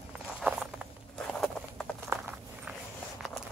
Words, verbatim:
(no speech)